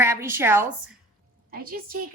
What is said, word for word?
crabby shells. I just take